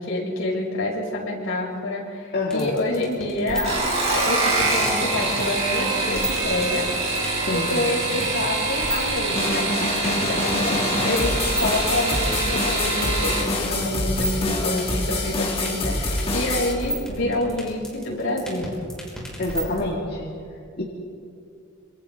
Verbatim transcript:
Que ele que ele traz essa metáfora, e Aham. hoje em dia esse tipo de brincadeira Porque Sim. eles fazem a mesma eles colocam uma musiquinha e aí vira o hit do Brasil. Exatamente. E